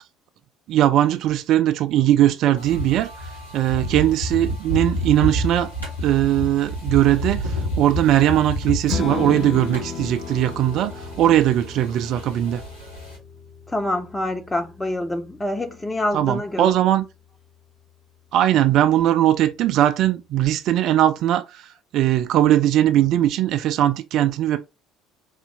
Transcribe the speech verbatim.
Yabancı turistlerin de çok ilgi gösterdiği bir yer. Ee, kendisinin inanışına e, göre de orada Meryem Ana Kilisesi var. Orayı da görmek isteyecektir yakında. Oraya da götürebiliriz akabinde. Tamam, harika. Bayıldım. Ee, hepsini yazdığına Tamam. O göre. zaman aynen ben bunları not ettim. Zaten listenin en altına e, kabul edeceğini bildiğim için Efes Antik Kenti'ni ve